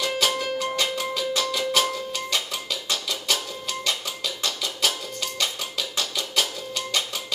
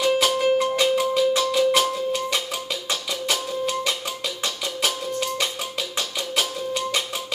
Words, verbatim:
(no speech)